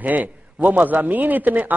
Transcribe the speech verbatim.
हैं, वो मज़ामीन इतने